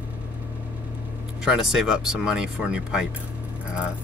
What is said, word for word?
trying to save up some money for a new pipe. Uh,